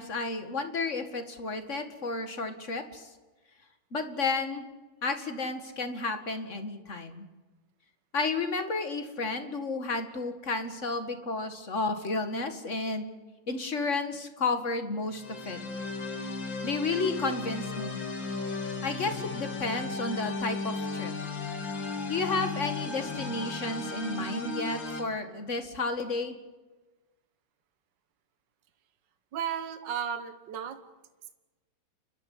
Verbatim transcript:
I wonder if it's worth it for short trips. But then, accidents can happen anytime. I remember a friend who had to cancel because of illness, and insurance covered most of it. They really convinced me. I guess it depends on the type of trip. Do you have any destinations in mind yet for this holiday? Well, um, not